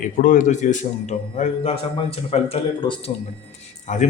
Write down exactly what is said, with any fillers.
ఎప్పుడో ఏదో చేసే ఉంటాం, దానికి సంబంధించిన ఫలితాలు ఇప్పుడు వస్తున్నాయి. అది